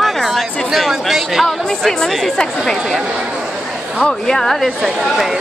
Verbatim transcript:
No, I'm thanking you. Oh, let me see. Let me see sexy face again. Oh yeah, that is sexy face.